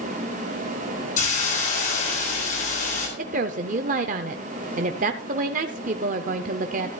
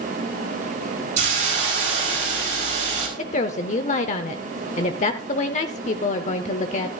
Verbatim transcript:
It throws a new light on it. And if that's the way nice people are going to look at